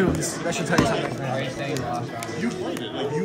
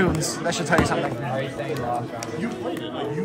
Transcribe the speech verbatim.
That should tell you something. You played it. Like you